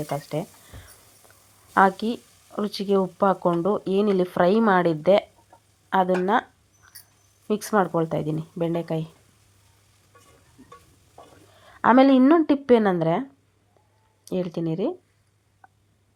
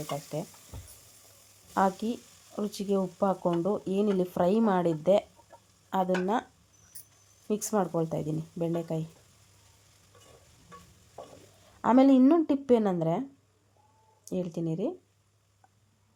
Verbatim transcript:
ಅಷ್ಟೇ ಹಾಕಿ ರುಚಿಗೆ ಉಪ್ಪು ಹಾಕ್ಕೊಂಡು ಏನಿಲ್ಲಿ ಫ್ರೈ ಮಾಡಿದ್ದೆ ಅದನ್ನು ಮಿಕ್ಸ್ ಮಾಡ್ಕೊಳ್ತಾ ಇದ್ದೀನಿ ಬೆಂಡೆಕಾಯಿ. ಆಮೇಲೆ ಇನ್ನೊಂದು ಟಿಪ್ ಏನಂದರೆ ಹೇಳ್ತೀನಿ ರೀ,